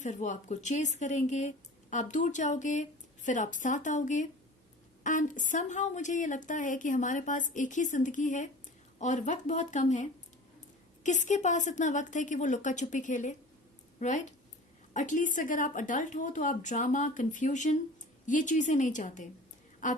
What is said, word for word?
फिर वो आपको चेस करेंगे, आप दूर जाओगे, फिर आप साथ आओगे। एंड समहाउ मुझे ये लगता है कि हमारे पास एक ही जिंदगी है और वक्त बहुत कम है। किसके पास इतना वक्त है कि वो लुक्का छुपी खेले, राइट? एटलीस्ट अगर आप अडल्ट हो तो आप ड्रामा, कंफ्यूजन, ये चीजें नहीं चाहते।